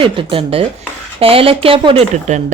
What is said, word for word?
ഇട്ടിട്ടുണ്ട്, ഏലക്കാപ്പൊടി ഇട്ടിട്ടുണ്ട്.